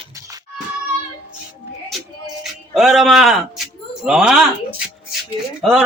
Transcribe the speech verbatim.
ও Rama Rama ও